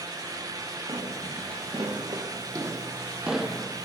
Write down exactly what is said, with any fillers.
(no speech)